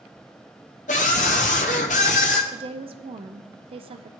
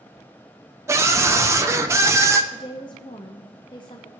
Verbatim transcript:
Today was warm. They suffered